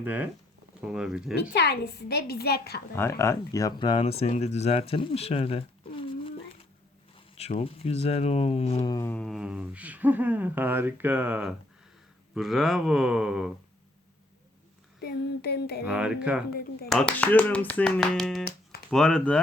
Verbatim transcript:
de olabilir. Bir tanesi de bize kalır. Ay ay, yaprağını senin de düzeltelim mi şöyle? Çok güzel olmuş. Harika. Bravo. Dın dın dın, harika. Dın dın dın. Alkışlıyorum seni. Bu arada